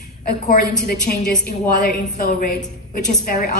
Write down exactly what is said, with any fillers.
according to the changes in water inflow rate, which is very